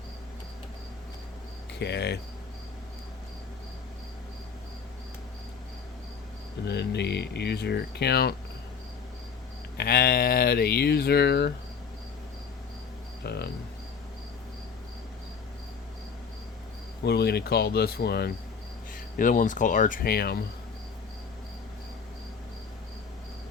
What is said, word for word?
Okay. And then the user account. Add a user. Um, what are we going to call this one? The other one's called Arch Ham.